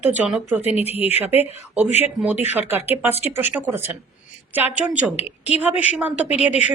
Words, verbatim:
জনপ্রতিনিধি হিসাবে অভিষেক মোদী সরকারকে পাঁচটি প্রশ্ন করেছেন। চারজন জঙ্গি কিভাবে সীমান্ত পেরিয়ে দেশে